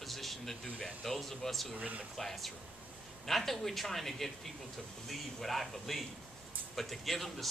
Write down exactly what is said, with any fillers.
position to do that, those of us who are in the classroom. Not that we're trying to get people to believe what I believe, but to give them the